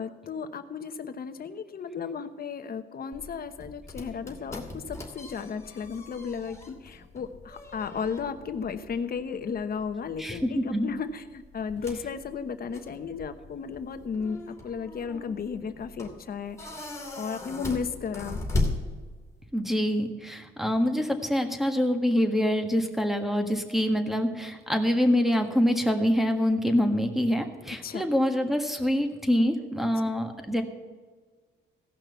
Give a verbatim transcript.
तो आप मुझे ऐसा बताना चाहेंगे कि मतलब वहाँ पे अ, कौन-सा ऐसा जो चेहरा था जो आपको सबसे ज़्यादा अच्छा लगा? मतलब लगा कि वो अ, ऑल्दो आपके बॉयफ्रेंड का ही लगा होगा, लेकिन एक अपना अ, दूसरा ऐसा कोई बताना चाहेंगे जो आपको मतलब बहुत उम, आपको लगा कि यार उनका बिहेवियर काफ़ी अच्छा है और आपने वो मिस करा? जी। अ, मुझे सबसे अच्छा जो बिहेवियर जिसका लगा और जिसकी मतलब अभी भी मेरी आँखों में छवि है, वो उनकी मम्मी की है। अच्छा, मतलब बहुत ज़्यादा स्वीट थी। अच्छा। अ, जै